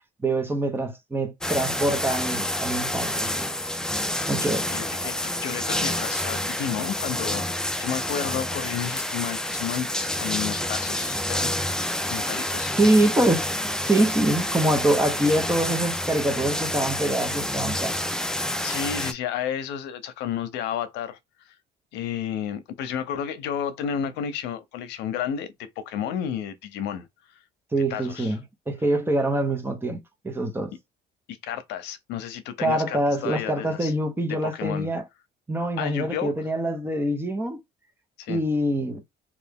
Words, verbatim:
Veo eso, me, trans- me transporta a mi, a mi infancia. Ok. Eh, yo les chicos, sí, ¿no? Cuando yo me acuerdo por ahí, más o menos, en mi casa, en mi país. Sí, pues, sí, sí, como a to- aquí a todas esas caricaturas que estaban pegadas, que estaban pegadas. Sí, sí, sí, a esos eh, sacaron unos de Avatar. Eh, pero yo me acuerdo que yo tenía una conexión, colección grande de Pokémon y de Digimon, de Sí, sí, tazos sí. Es que ellos pegaron al mismo tiempo, esos dos. y, y cartas. No sé si tú tengas cartas Cartas, las todavía de cartas de esas, Yuppie de yo las Pokémon. tenía, no, Ah, imagínate que yo Yu-Gi-Oh! tenía las de Digimon Sí, y